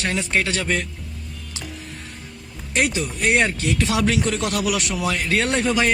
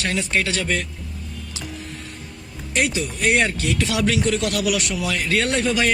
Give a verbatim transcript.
Sinus কেটে যাবে। এই তো এই আর কি, একটু ফাবলিং করে কথা বলার সময় রিয়েল লাইফে ভাই